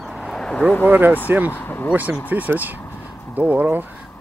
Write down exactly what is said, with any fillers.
грубо говоря, семь-восемь тысяч долларов